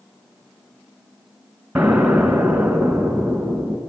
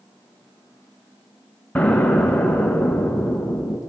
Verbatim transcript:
(no speech)